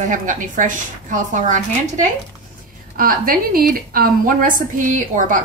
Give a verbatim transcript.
I haven't got any fresh cauliflower on hand today. Uh, then you need um, one recipe, or about